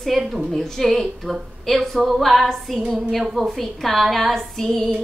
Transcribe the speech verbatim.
Ser do meu jeito, eu sou assim, eu vou ficar assim.